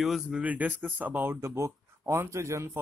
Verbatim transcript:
We will discuss about the book On the Journey for